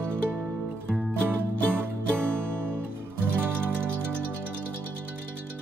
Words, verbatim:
(no speech)